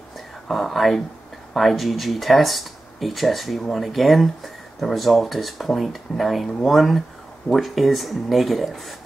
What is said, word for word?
Uh, I, IgG test, H S V one again. The result is zero point nine one, which is negative.